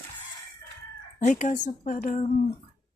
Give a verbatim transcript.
Ay, kaso parang